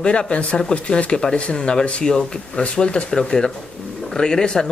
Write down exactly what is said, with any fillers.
Volver a pensar cuestiones que parecen haber sido resueltas, pero que regresan